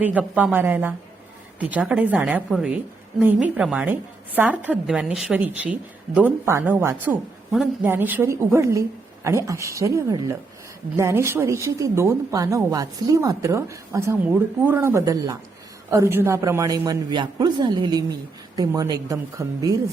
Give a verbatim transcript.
गप्पा मारायला. तिच्याकडे जाण्यापूर्वी नेहमीप्रमाणे सार्थ ज्ञानेश्वरीची दोन पानं वाचू म्हणून ज्ञानेश्वरी उघडली आणि आश्चर्य घडलं. ज्ञानेश्वरीची ती दोन पानं वाचली मात्र माझा मूड पूर्ण बदलला. अर्जुनाप्रमाणे मन व्याकुळ झालेली मी ते मन एकदम खंबीर